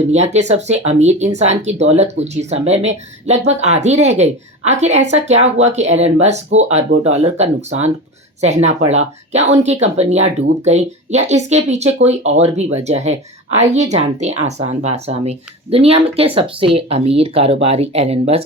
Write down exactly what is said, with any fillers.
दुनिया के सबसे अमीर इंसान की दौलत कुछ ही समय में लगभग आधी रह गई। आखिर ऐसा क्या हुआ कि एलन मस्क को अरबों डॉलर का नुकसान सहना पड़ा? क्या उनकी कंपनियां डूब गईं या इसके पीछे कोई और भी वजह है? आइए जानते हैं आसान भाषा में। दुनिया के सबसे अमीर कारोबारी एलन मस्क